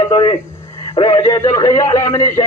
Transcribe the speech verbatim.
أجيد الخيال من